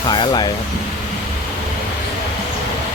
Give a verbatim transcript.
ขายอะไรครับ